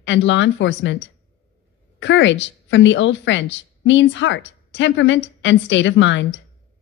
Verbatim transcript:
and law enforcement. Courage, from the Old French, means heart, temperament, and state of mind.